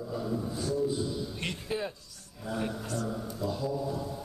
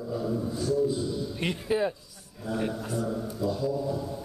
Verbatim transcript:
Uh, Frozen. Yes. And uh, the Hulk.